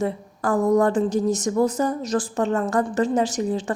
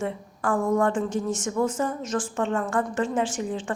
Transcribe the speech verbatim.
ал олардың денесі болса жоспарланған бір нәрселерді